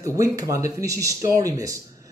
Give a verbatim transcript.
The wing commander finishes story miss.